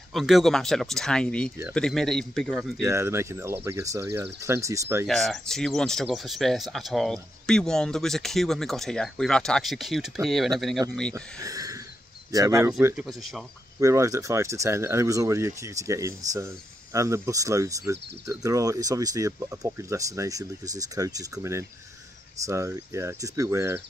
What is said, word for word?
On Google Maps it looks tiny, yeah. but they've made it even bigger, haven't they? Yeah, they're making it a lot bigger, so yeah, there's plenty of space. Yeah, so you won't struggle for space at all. Yeah. Be warned, there was a queue when we got here. We've had to actually queue to pay and everything, haven't we? Yeah, so we, was, we, it was a shock. We arrived at five to ten, and there was already a queue to get in. So, and the bus loads were there are. It's obviously a, a popular destination because this coach is coming in. So yeah, just beware.